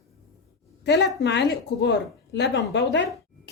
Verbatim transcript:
ثلاث معالق كبار لبن بودر،